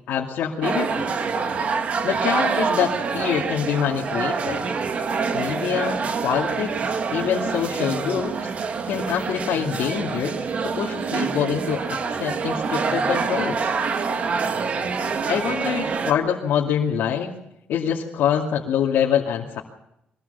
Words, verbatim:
Abstractly, the challenge is that fear can be manipulated. Media, politics, even social groups can amplify danger to push people into accepting stricter control. I wonder if part of modern life is just constant low level anxiety